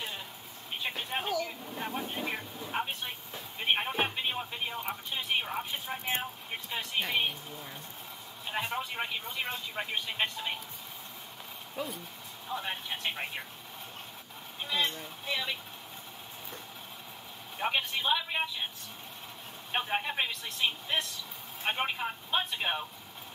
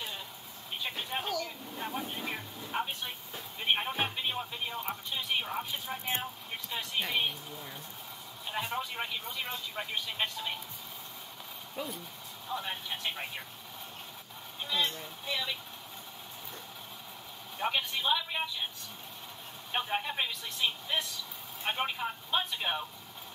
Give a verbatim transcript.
to hey, check this out. If you uh, watch it here, obviously, video, I don't have video on video opportunity or options right now. You're just going to see me. And I have Rosie right here. Rosie Rosie right here sitting next to me. Rosie? Oh, man, I can't say right here. And then, oh, right. Hey, Abby. Y'all get to see live reactions. Note that I have previously seen this at BronyCon months ago.